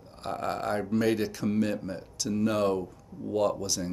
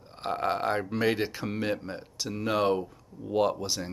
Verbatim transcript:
I, I made a commitment to know what was in